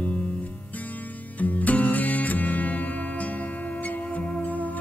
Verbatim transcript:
(no speech)